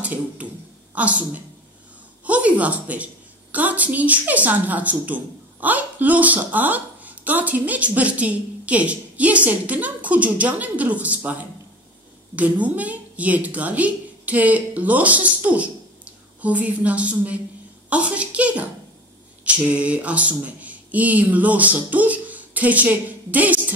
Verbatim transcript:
է ուտում, ասում է. Հովիվ աղբեր, կաթն ինչու ես անհաց ուտում, այ լոշը ա, կաթի մեջ բրդի, կեր, ես էլ գնամ քուջուջանեմ գլուխ սպահեմ։ Գնում է, ետ գալի, թե լոշը ստուր։ Հովիվն ասում է, ախր կերա։ Չէ, ասում է, իմ լոշը տուր, թե չէ դես